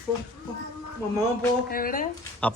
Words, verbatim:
അപ്പ